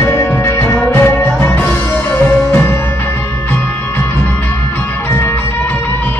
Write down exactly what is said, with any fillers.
(no speech)